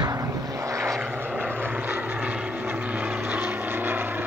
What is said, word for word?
(no speech)